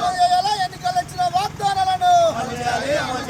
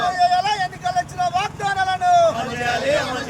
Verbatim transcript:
ఎన్నికలు ఇచ్చిన వాగ్దానాలను